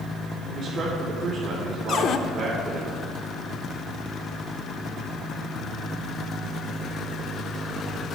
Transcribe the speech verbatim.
He struck with the first time his body on the back then.